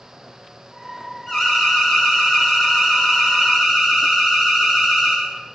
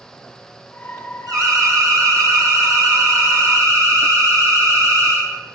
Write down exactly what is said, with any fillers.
(no speech)